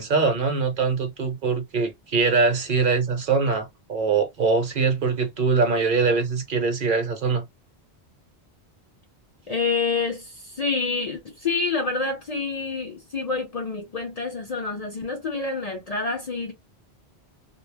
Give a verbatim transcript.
¿no? No tanto tú porque quieras ir a esa zona o, o si es porque tú la mayoría de veces quieres ir a esa zona. Eh, sí, sí, la verdad sí, sí voy por mi cuenta a esa zona. O sea, si no estuviera en la entrada, sí